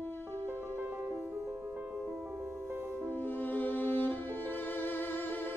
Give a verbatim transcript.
(no speech)